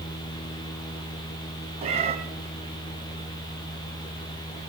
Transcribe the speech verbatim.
(no speech)